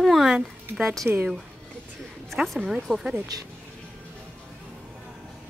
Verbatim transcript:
one, the two. The two. It's got some really cool footage.